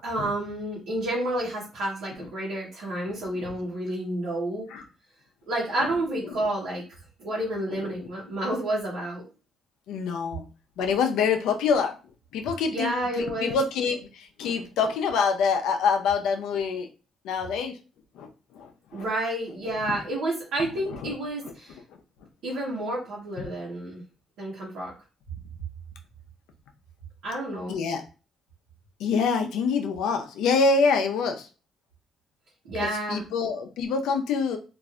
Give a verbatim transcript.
um in general it has passed like a greater time, so we don't really know. Like I don't recall like what even Lemonade Mou- Mouth was about. No, but it was very popular. People keep thi- Yeah, it pe- was. people keep keep talking about that uh, about that movie nowadays. Right, yeah, it was. I think it was even more popular than than Camp Rock. I don't know. Yeah, yeah, I think it was. Yeah, yeah, yeah, it was because Yeah, people people come to